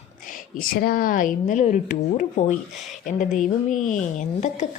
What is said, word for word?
ഈശ്വരാ, ഇന്നലെ ഒരു ടൂറ് പോയി. എൻ്റെ ദൈവമേ, എന്തൊക്കെ